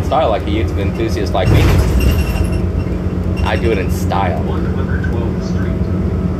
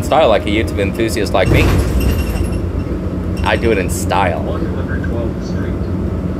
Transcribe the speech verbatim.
style like a YouTube enthusiast like me. I do it in style. one twelfth Street.